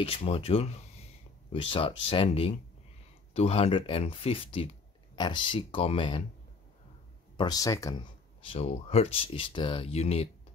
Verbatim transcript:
Next module, we start sending two hundred fifty R C command per second. So hertz is the unit